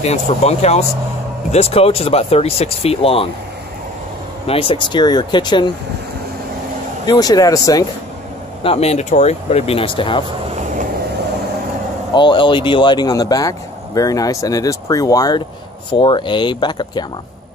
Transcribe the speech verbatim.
Stands for bunkhouse. This coach is about thirty-six feet long. Nice exterior kitchen. Do wish it had a sink. Not mandatory, but it'd be nice to have. All L E D lighting on the back. Very nice, and it is pre-wired for a backup camera.